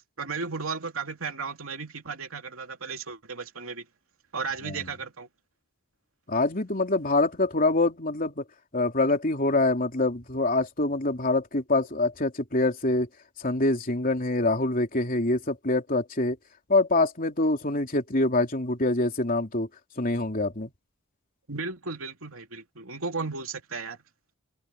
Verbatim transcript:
पर मैं भी फुटबॉल का काफी फैन रहा हूँ, तो मैं भी फीफा देखा करता था पहले छोटे बचपन में भी, और आज भी देखा हाँ। करता हूँ। आज भी तो मतलब भारत का थोड़ा बहुत मतलब अ, प्रगति हो रहा है। मतलब तो आज तो मतलब भारत के पास अच्छे अच्छे प्लेयर्स है। संदेश झिंगन है, राहुल वेके है, ये सब प्लेयर तो अच्छे हैं। और पास्ट में तो सुनील छेत्री और भाईचुंग भूटिया जैसे नाम तो सुने ही होंगे आपने। बिल्कुल बिल्कुल भाई, बिल्कुल, उनको कौन भूल सकता है यार।